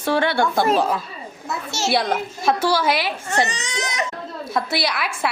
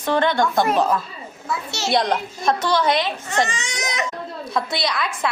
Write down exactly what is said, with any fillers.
الصورة ده تطبقها. يلا حطوها هيك. استنى حطيها عكس